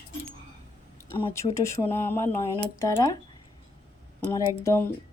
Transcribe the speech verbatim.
আমার ছোট সোনা, আমার নয়নের তারা, আমার একদম